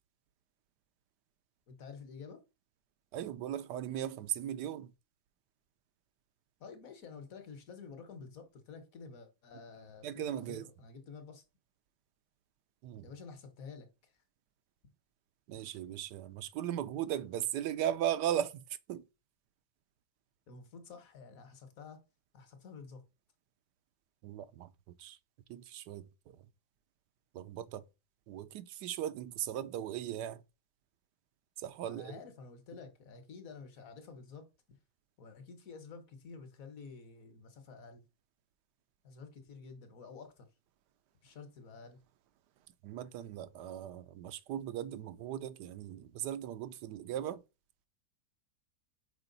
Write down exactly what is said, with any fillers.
وانت عارف الاجابه؟ ايوه بقول لك حوالي مية وخمسين مليون. طيب ماشي، انا قلت لك مش لازم يبقى الرقم بالظبط، قلت لك كده يبقى لا آه كده زيرو، مجاز. انا جبت مية بس. يا مم. باشا انا حسبتها لك. ماشي يا باشا، مش كل مجهودك بس الإجابة غلط. المفروض صح يعني، انا حسبتها حسبتها بالظبط. لا ما اعتقدش، اكيد في شوية لخبطة، واكيد في شوية انكسارات دوائية يعني، صح انا ولا ايه؟ عارف، انا قلت لك اكيد انا مش عارفها بالظبط، واكيد في اسباب كتير بتخلي المسافه اقل، اسباب كتير جدا و- او اكتر، مش شرط تبقى اقل. عامة لا، آه، مشكور بجد بمجهودك يعني، بذلت مجهود في الإجابة.